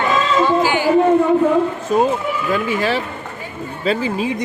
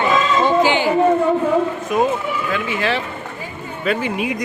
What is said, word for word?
Okay. So when we have, when we need